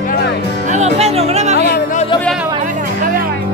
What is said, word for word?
Vamos, Pedro, graba bien. No, yo voy a grabar.